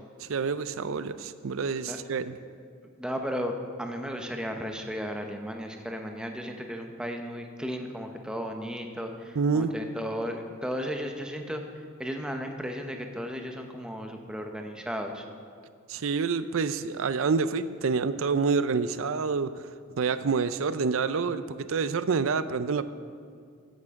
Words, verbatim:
Sí, a mí me gusta Bolos, Bolos es Eh, chévere. No, pero a mí me gustaría el resto viajar a Alemania. Es que Alemania yo siento que es un país muy clean, como que todo bonito, como que Mm, todo, todos ellos, yo siento, ellos me dan la impresión de que todos ellos son como súper organizados. sí, el- pues allá donde fui tenían todo muy organizado, no había como desorden, ya lo, el poquito de desorden era de pronto en la